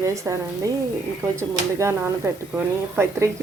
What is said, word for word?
చేశానండి. ఇంకొంచెం ముందుగా నానబెట్టుకొని ఫైవ్ త్రీ